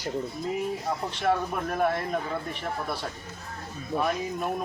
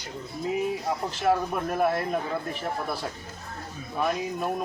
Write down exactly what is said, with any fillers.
मी अपक्ष अर्ज भरलेला आहे नगराध्यक्ष पदासाठी आणि नऊ